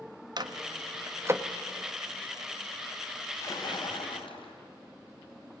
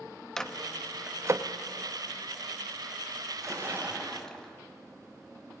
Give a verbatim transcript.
(no speech)